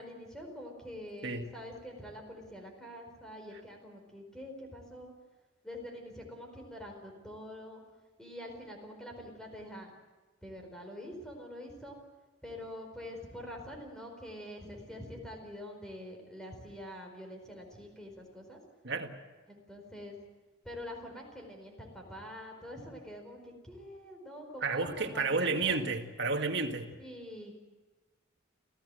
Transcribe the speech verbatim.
al inicio como que Sí, sabes que entra la policía a la casa y él queda como que, ¿qué? ¿Qué pasó? Desde el inicio como que ignorando todo y al final como que la película te deja, ¿de verdad lo hizo? ¿No lo hizo? Pero pues por razones, ¿no? Que se sí, sí está el video donde le hacía violencia a la chica y esas cosas. claro. Entonces, pero la forma en que él le miente al papá, todo eso me quedó como que, ¿qué? No, Para ¿cómo, vos, ¿qué? cómo Para vos le así? miente, para vos le miente. Sí,